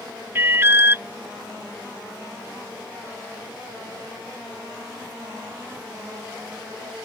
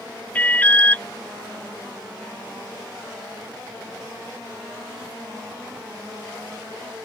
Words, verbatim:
(no speech)